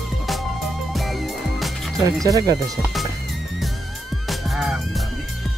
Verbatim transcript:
Cara gede sih.